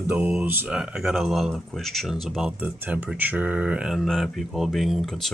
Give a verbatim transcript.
those, I got a lot of questions about the temperature and uh, people being concerned